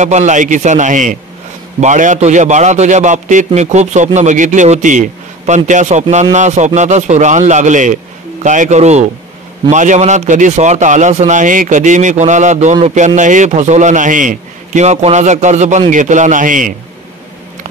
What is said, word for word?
पण लायकीचा नाही. बाळा तुझ्या बाळा तुझ्या बाबतीत मी खूप स्वप्न बघितली होती, पण त्या स्वप्नांना स्वप्नातच ग्रहण लागले. काय करू? माझ्या मनात कधी स्वार्थ आलाच नाही. कधी मी कोणाला दोन रुपयांनाही फसवला नाही किंवा कोणाचा कर्ज पण घेतला नाही.